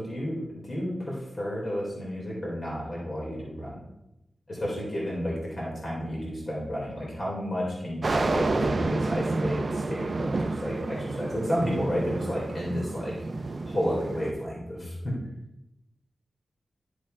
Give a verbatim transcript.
Do you do you prefer to listen to music or not, like, while you do run? Especially given, like, the kind of time that you do spend running, like, how much can you in this isolated state of just, like, exercise? Like, some people, right, they're just, like, in this, like, whole other wavelength of